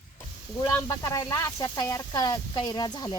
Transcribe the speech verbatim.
गुळ आंबा करायला अशा तयार कैऱ्या झाल्या.